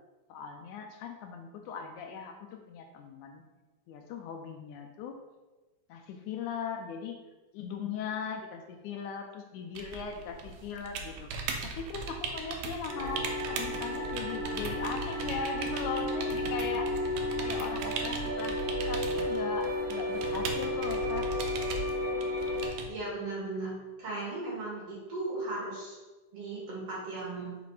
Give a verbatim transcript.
Soalnya kan temenku tuh ada ya, aku tuh punya temen, dia tuh hobinya tuh ngasih filler. Jadi hidungnya dikasih filler, terus bibirnya dikasih filler gitu. Tapi terus aku ngeliat dia lama-lama mukanya jadi jadi aneh ya gitu loh. Maksudnya jadi kayak kayak orang operasi plastik tapi nggak nggak berhasil tuh loh Kak. Iya benar-benar. Kayaknya memang itu harus di tempat yang